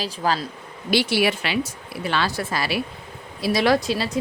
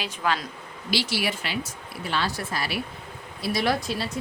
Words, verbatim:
Image one B clear friends, ఇది last sari. ఇందులో చిన్న చిన్న